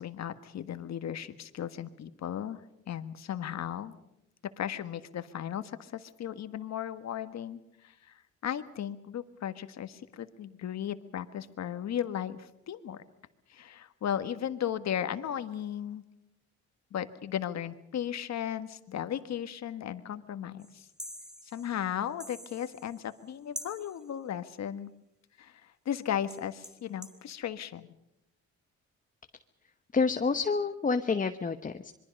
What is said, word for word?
bring out hidden leadership skills in people, and somehow the pressure makes the final success feel even more rewarding. I think group projects are secretly great practice for real life teamwork. Well, even though they're annoying, but you're gonna learn patience, delegation, and compromise. Somehow, the chaos ends up being a valuable lesson disguised as, you know, frustration. There's also one thing I've noticed.